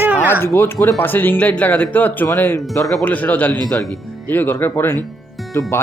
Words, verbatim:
আজ গোজ করে পাশে রিং লাইট লাগা দেখতে পাচ্ছ, মানে দরকার পড়লে সেটাও জ্বালিয়ে নিত আর কি। এই দরকার পড়েনি তো।